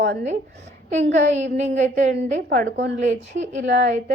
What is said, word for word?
బాగుంది. ఇంకా ఈవినింగ్ అయితే అండి పడుకొని లేచి ఇలా అయితే